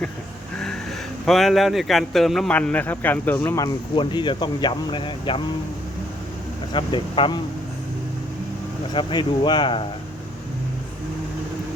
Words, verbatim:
เพราะฉะนั้นแล้วเนี่ยการเติมน้ำมันนะครับการเติมน้ำมันควรที่จะต้องย้ำนะฮะย้ำนะครับเด็กปั๊มนะครับให้ดูว่า